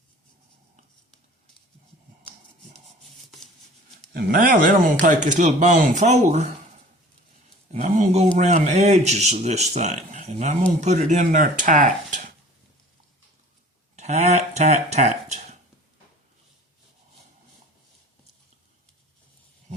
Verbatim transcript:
And now then I'm going to take this little bone folder and I'm going to go around the edges of this thing. And I'm going to put it in there tight. Tight, tight, tight.